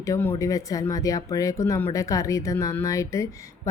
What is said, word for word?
മിനിറ്റോ മൂടി വെച്ചാൽ മതി. അപ്പോഴേക്കും നമ്മുടെ കറി ഇത് നന്നായിട്ട്